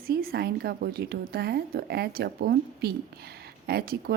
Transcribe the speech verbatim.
सी sign का opposite होता है, तो H upon P, H equal